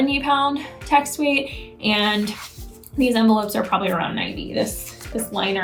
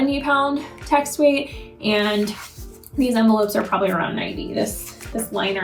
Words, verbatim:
seventy pound text weight, and these envelopes are probably around ninety. This, this liner